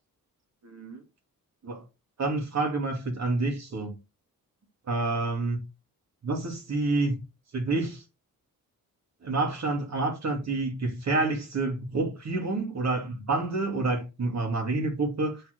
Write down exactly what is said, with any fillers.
Mhm. Dann eine Frage mal für, an dich so. Ähm, Was ist die für dich im Abstand, am Abstand die gefährlichste Gruppierung oder Bande oder Marinegruppe,